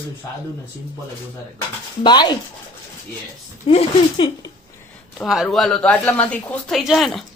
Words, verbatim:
સાદું ને સિમ્પલ જ વધારે ગમે. બાય. યસ. તો હારું હાલો, તો આટલામાંથી ખુશ થઈ જાય ને.